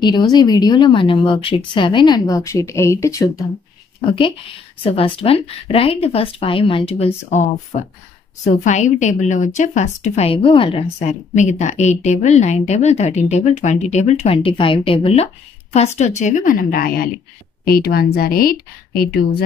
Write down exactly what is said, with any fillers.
ఈరోజు ఈ వీడియోలో మనం worksheet seven and worksheet eight చూద్దాం. Okay, so first one, right the first five multiples of. So five టేబుల్లో వచ్చే ఫస్ట్ ఫైవ్ వాళ్ళు రాశారు. మిగతా eight table, nine table, thirteen table, twenty table, twenty five టేబుల్లో ఫస్ట్ వచ్చేవి మనం రాయాలి. Eight once are eight, eight twos